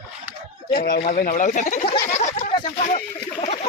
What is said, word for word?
નવડાવ